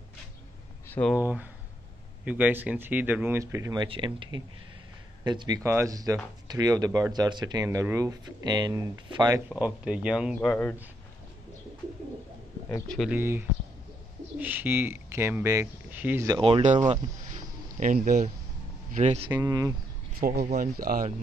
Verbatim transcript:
So you guys can see the room is pretty much empty. That's because the three of the birds are sitting in the roof and five of the young birds, actually she came back, she's the older one, and the racing four ones are